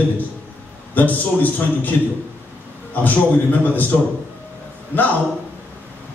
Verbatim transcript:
that Saul is trying to kill you. I'm sure we remember the story. Now,